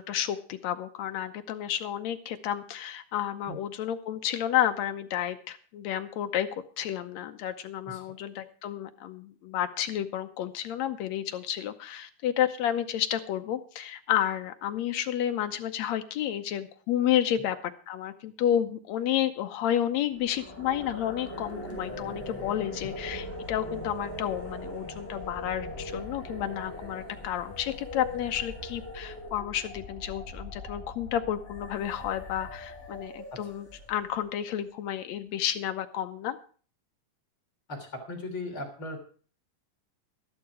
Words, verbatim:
একটা শক্তি পাবো। কারণ আগে তো আমি আসলে অনেক খেতাম। আ আমার হুম। ওজনও কম ছিল না। আবার আমি ডায়েট, ব্যায়াম কোনটাই করছিলাম না। যার জন্য আমার ওজনটা একদম আম বাড়ছিলই বরং কমছিল না, বেড়েই চলছিল। তো এটা আসলে আমি চেষ্টা করব। আর আমি আসলে মাঝে, মাঝে হয় কি যে ঘুমের যে ব্যাপারটা আমার কিন্তু অনেক হয় অনেক বেশি ঘুমাই না হলে অনেক কম ঘুমাই। তো অনেকে বলে যে এটাও কিন্তু আমার একটা ও মানে ওজনটা বাড়ার জন্য কিংবা না কমার একটা কারণ। সেক্ষেত্রে আপনি আসলে কি পরামর্শ দিবেন যে ওজন যাতে আমার ঘুমটা পরিপূর্ণভাবে হয় বা মানে একদম আচ্ছা, আট ঘন্টাই খালি ঘুমাই এর বেশি না বা কম না? আচ্ছা আপনি যদি আপনার